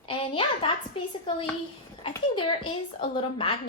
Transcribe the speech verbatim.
And yeah, that's basically, I think there is a little magnet